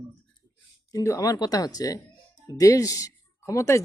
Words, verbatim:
কিন্তু আমার কথা হচ্ছে দেশ ক্ষমতায়